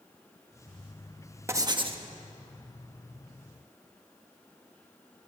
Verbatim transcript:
(no speech)